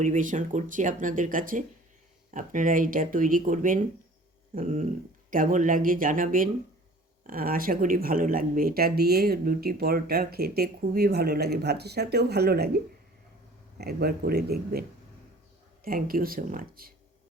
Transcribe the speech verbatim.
পরিবেশন করছি আপনাদের কাছে। আপনারা এটা তৈরি করবেন, কেমন লাগে জানাবেন। আশা করি ভালো লাগবে। এটা দিয়ে রুটি পরোটা খেতে খুবই ভালো লাগে, ভাতের সাথেও ভালো লাগে। একবার করে দেখবেন। Thank you so much.